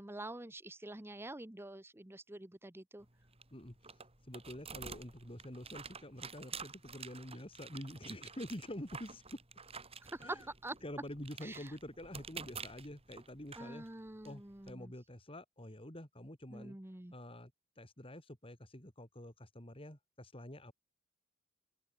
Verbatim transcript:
Me-launch istilahnya ya Windows Windows dua ribu tadi tuh. Mhm, sebetulnya kalau untuk dosen-dosen sih Kak, mereka ngerasa itu pekerjaan yang biasa di di kampusku. Karena pada jurusan komputer kan, ah, itu mah biasa aja. Kayak tadi misalnya, oh kayak Mmm. mobil Tesla, oh ya udah kamu cuman, Mmm. eee, test drive supaya kasih ke ko ke customer-nya Tesla-nya ap